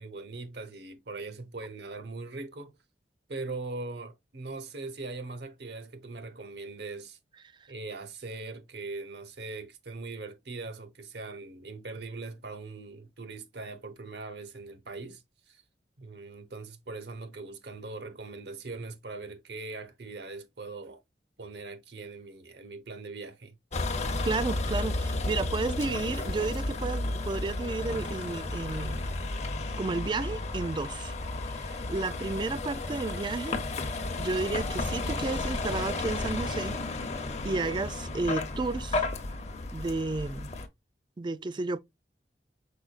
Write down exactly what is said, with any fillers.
muy bonitas y por allá se puede nadar muy rico, pero no sé si haya más actividades que tú me recomiendes eh, hacer que, no sé, que estén muy divertidas o que sean imperdibles para un turista por primera vez en el país. Mm, Entonces, por eso ando que buscando recomendaciones para ver qué actividades puedo poner aquí en mi, en mi plan de viaje. Claro, claro. Mira, puedes dividir, yo diría que puedes, podrías dividir el, el- el- como el viaje en dos. La primera parte del viaje, yo diría que sí te quedes instalado aquí en San José y hagas eh, tours de, de, qué sé yo,